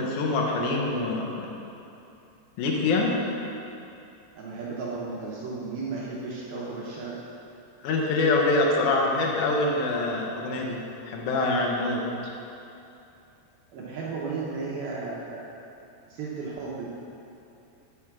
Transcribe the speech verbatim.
الزوم وعبد الحليم آه، ليك فيها؟ انا بحب طبعا بتاع الزوم، مين ما يحبش كوكب الشرق. ألف ليلة وليلة بصراحة بحب أوي الأغنية دي، بحبها يعني موت. انا بحب اغنيه اللي هي سيره الحب دي.